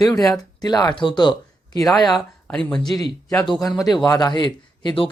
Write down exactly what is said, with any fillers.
तेवढ्यात तिला आठवतं की राया आणि मंजिरी या दोघांमध्ये वाद आहेत. हे दोघे